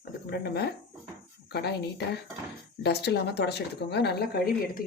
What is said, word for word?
அதுக்கு முன்னாடி நம்ம கடாய் நீட்டாக டஸ்ட் இல்லாமல் தொடச்சி எடுத்துக்கோங்க. நல்லா கழுவி எடுத்து